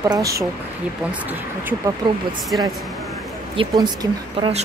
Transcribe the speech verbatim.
Порошок японский. Хочу попробовать стирать японским порошком.